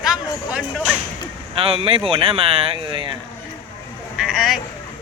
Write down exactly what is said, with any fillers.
กล้องดูคนด้วยเอาไม่โผล่หน้ามาเอ้ยอ่ะอ่ะเอ้ย